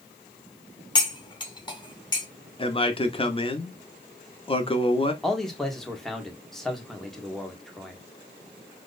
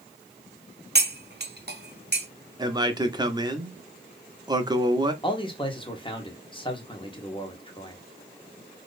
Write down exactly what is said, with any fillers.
Am I to come in or go away? All these places were founded subsequently to the war with Troy.